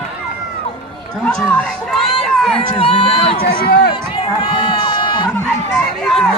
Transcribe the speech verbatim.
Coaches, coaches, remember to select athletes of the meet.